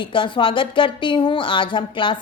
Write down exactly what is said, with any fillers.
का स्वागत करती हूँ। आज हम क्लास